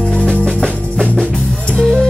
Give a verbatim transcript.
(no speech)